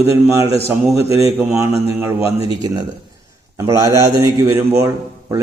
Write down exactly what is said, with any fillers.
യഹൂദന്മാരുടെ സമൂഹത്തിലേക്കുമാണ് നിങ്ങൾ വന്നിരിക്കുന്നത്. നമ്മൾ ആരാധനയ്ക്ക് വരുമ്പോൾ